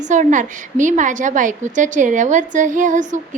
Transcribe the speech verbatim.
सोडणार. मी माझ्या बायकोच्या चेहऱ्यावरचं हे हसू